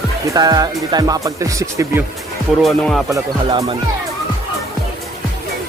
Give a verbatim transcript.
Hindi tayo, hindi tayo makapag three sixty view. Puro ano nga pala to, halaman.